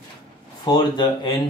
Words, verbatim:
for the n